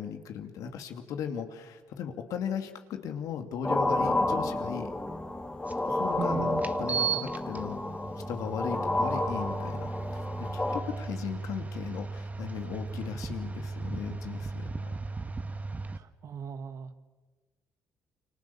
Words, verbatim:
に来るみたいな、なんか仕事でも、例えばお金が低くても同僚がいい、上司がいい方が、まあ、お金が高くても人が悪いところでいいみたいな、結局対人関係の悩みも大きいらしいんですよね、人生。ああ。